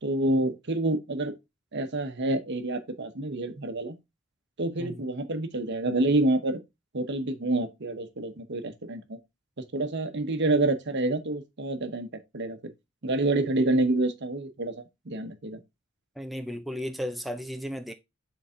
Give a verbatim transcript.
तो फिर वो अगर ऐसा है एरिया आपके पास में भीड़ भाड़ वाला, तो फिर हम्म, वहाँ पर भी चल जाएगा, भले ही वहाँ पर होटल भी हों आपके अड़ोस पड़ोस में, कोई रेस्टोरेंट हो, बस थोड़ा सा इंटीरियर अगर अच्छा रहेगा तो उसका ज़्यादा इम्पैक्ट पड़ेगा। फिर गाड़ी वाड़ी खड़ी करने की व्यवस्था हो, ये थोड़ा सा ध्यान रखिएगा। नहीं नहीं बिल्कुल, ये च- सारी चीजें मैं देख